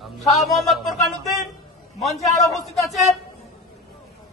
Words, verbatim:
শাহ মোহাম্মদ ফোরকান উদ্দিন মঞ্চে আরো উপস্থিত আছেন।